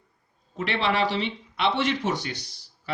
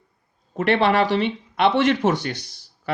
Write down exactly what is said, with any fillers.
कुठे पाहणार तुम्ही? Opposite forces.